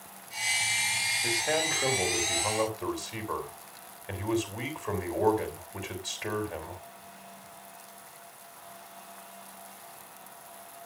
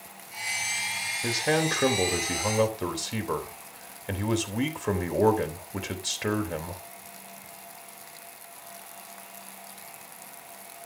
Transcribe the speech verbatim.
His hand trembled as he hung up the receiver, and he was weak from the organ which had stirred him.